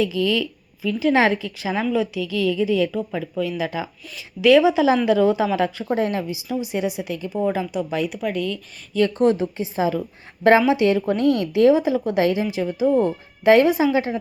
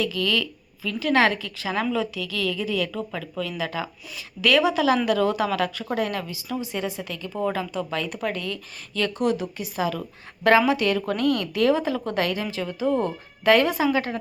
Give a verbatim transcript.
తెగి వింటినారికి క్షణంలో తెగి ఎగిరి ఎటో పడిపోయిందట. దేవతలందరూ తమ రక్షకుడైన విష్ణువు శిరస్సు తెగిపోవడంతో బయటపడి ఎక్కువ దుఃఖిస్తారు. బ్రహ్మ తేరుకొని దేవతలకు ధైర్యం చెబుతూ దైవ సంఘటన